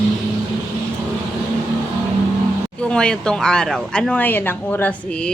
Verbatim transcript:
Ito ngayon tong araw. Ano ngayon ang oras is